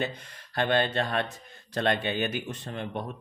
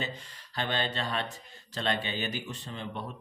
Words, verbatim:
हवाई जहाज चला गया। यदि उस समय बहुत